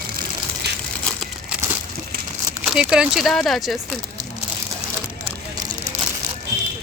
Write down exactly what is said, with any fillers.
हे क्रंची दहा दहाचे असतील.